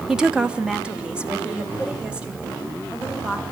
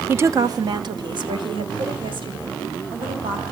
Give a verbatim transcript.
He took off the mantelpiece where he had put it yesterday, a little box